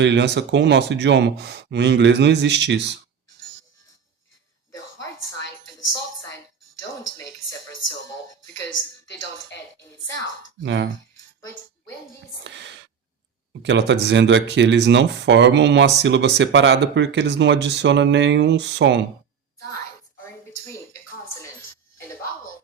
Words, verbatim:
semelhança com o nosso idioma. No inglês não existe isso. The hard sign and the soft sign don't make a separate syllable because they don't add any sound. É. But when these... O que ela está dizendo é que eles não formam uma sílaba separada porque eles não adicionam nenhum som.